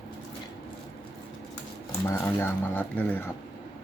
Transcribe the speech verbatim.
ต่อมาเอายางมารัดได้เลยครับ